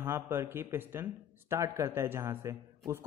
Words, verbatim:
यहाँ पर की पिस्टन स्टार्ट करता है जहाँ से उसको